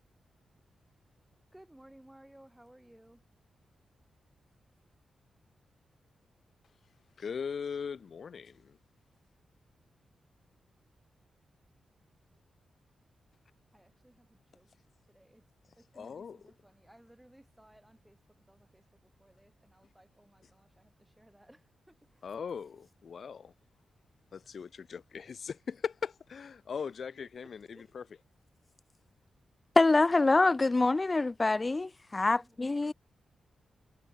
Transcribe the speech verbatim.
Good morning, Mario. How are you? Good morning. I actually have a joke today. It's, it's oh. super funny. I literally saw it on Facebook because I was on Facebook before this, and I was like, oh my gosh, I have to share that. Oh, well. Let's see what your joke is. Oh, Jackie came in even perfect. Hello, hello. Good morning, everybody. Happy